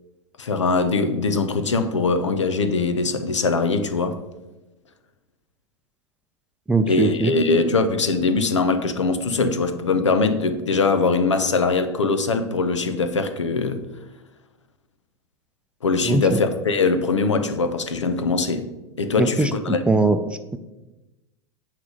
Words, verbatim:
faire un- des, des entretiens pour euh, engager des, des, sa- des salariés, tu vois. Ok, ok. Et, et tu vois, vu que c'est le début, c'est normal que je commence tout seul, tu vois. Je peux pas me permettre de déjà avoir une masse salariale colossale pour le chiffre d'affaires que, pour le chiffre Ok. d'affaires fait le premier mois, tu vois, parce que je viens de commencer. Et toi, tu Ok, fais je quoi dans la vie? comprends.